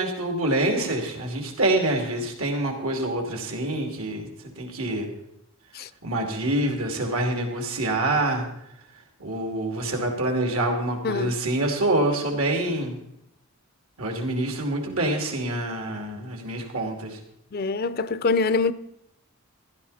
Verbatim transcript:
As turbulências, a gente tem, né? Às vezes tem uma coisa ou outra assim, que você tem que... Uma dívida, você vai renegociar, ou você vai planejar alguma coisa Hum. assim. Eu sou, eu sou bem... Eu administro muito bem, assim, a- as minhas contas. É, o capricorniano é muito